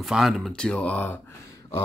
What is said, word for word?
find them until uh, uh,